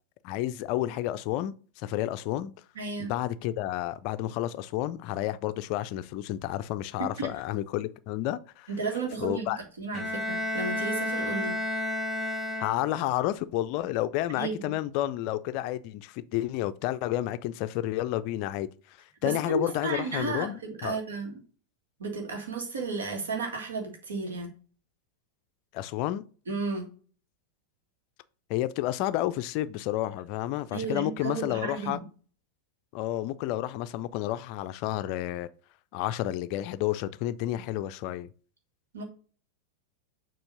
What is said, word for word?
عايز اول حاجه اسوان، سفريه لاسوان. ايوه. بعد كده بعد ما اخلص اسوان هريح برضه شويه عشان الفلوس، انت عارفه مش هعرف اعمل كل الكلام ده. انت لازم تاخدني معاك فبعد تقييم على فكره، لما تيجي تسافر قول لي. هعل- هعرفك والله، لو جاي معاكي ايوه. تمام ضن، لو كده عادي نشوف الدنيا وبتاع، لو جاي معاكي نسافر يلا بينا عادي. بس تاني حاجه انا برضه عايز بسمع اروح انها نوران. بتبقى بتبقى في نص السنه احلى بكتير يعني. اسوان امم. هي بتبقى صعبه قوي في الصيف بصراحه، فاهمه؟ فعشان ايوه كده لان ممكن الجو مثلا بيبقى لو عالي. اروحها، اه ممكن لو اروحها مثلا ممكن اروحها على شهر آه، عشرة اللي جاي حداشر، تكون الدنيا حلوه شويه.